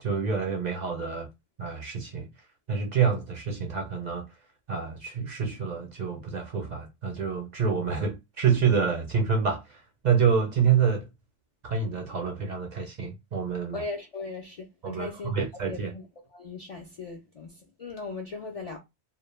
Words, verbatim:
就越来越美好的啊事情。但是这样子的事情，它可能啊去失去了就不再复返，那就致我们逝去的青春吧。那就今天的和你的讨论非常的开心，我们我也是，我也是，我很开心们后面了再见。解这么多关于陕西的东西。嗯，那我们之后再聊。